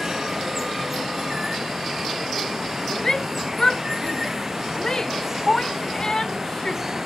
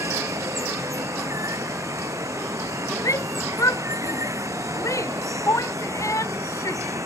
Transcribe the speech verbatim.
Wait, point and